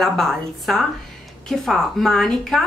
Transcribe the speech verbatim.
la balza che fa manica